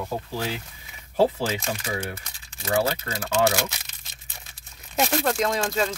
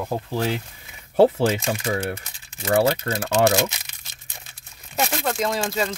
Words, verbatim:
Hopefully, hopefully some sort of relic or an auto. Yeah, I think about the only ones we haven't